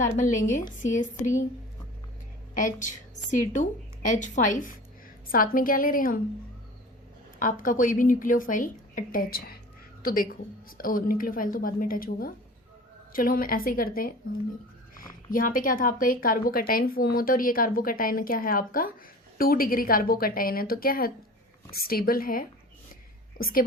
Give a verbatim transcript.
Carbon लेंगे C H three H C to H five, साथ में क्या ले रहे हैं हम, आपका कोई भी न्यूक्लियोफाइल अटैच है। तो देखो न्यूक्लियोफाइल तो बाद में अटैच होगा, चलो हम ऐसे ही करते हैं। नहीं, यहाँ पे क्या था आपका एक कार्बोकैटाइन फॉर्म होता है और ये कार्बोकैटाइन क्या है आपका टू डिग्री कार्बोकैटाइन है, तो क्या है स्टेबल है। उसके